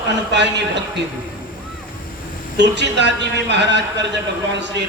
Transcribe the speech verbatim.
अनपाईनी भक्ति दी। तुलसीदास जी भी महाराज पर जब भगवान श्री